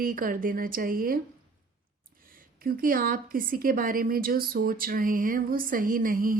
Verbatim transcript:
कर देना चाहिए, क्योंकि आप किसी के बारे में जो सोच रहे हैं वो सही नहीं